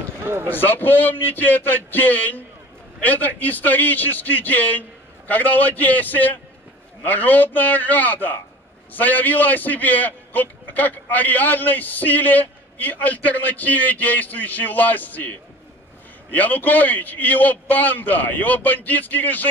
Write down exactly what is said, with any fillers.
Запомните этот день. Это исторический день, когда в Одессе Народная Рада заявила о себе как, как о реальной силе и альтернативе действующей власти. Янукович и его банда, его бандитский режим